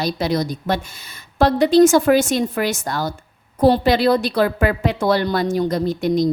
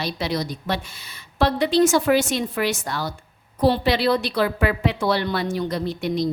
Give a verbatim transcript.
periodic. But pagdating sa first in, first out, kung periodic or perpetual man yung gamitin ninyo,